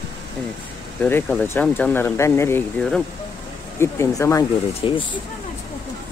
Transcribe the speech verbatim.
Evet, börek alacağım canlarım. Ben nereye gidiyorum? Gittiğim zaman göreceğiz.